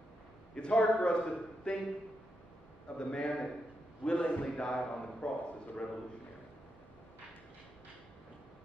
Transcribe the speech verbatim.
It's hard for us to think of the man that willingly died on the cross as a revolutionary.